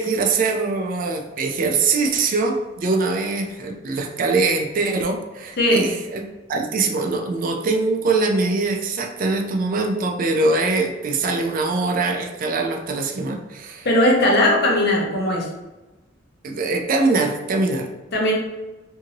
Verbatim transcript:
ir a hacer uh, ejercicio, yo una vez eh, lo escalé entero, Sí. es altísimo, no, no tengo la medida exacta en estos momentos, pero eh, te sale una hora escalarlo hasta la cima. ¿Pero escalar o caminar? ¿Cómo es? Eh, caminar, caminar. También.